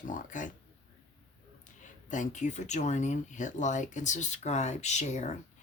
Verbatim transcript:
tomorrow, okay? Thank you for joining. Hit like and subscribe, share.